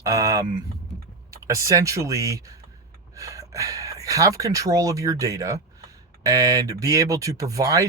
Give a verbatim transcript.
um, essentially have control of your data and be able to provide